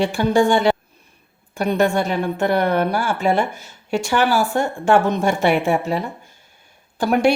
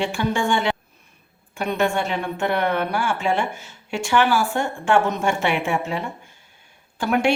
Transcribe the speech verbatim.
थंड झाल्या थंड झाल्यानंतर ना आपल्याला हे छान असं दाबून भरता येतं आपल्याला. तर म्हणजे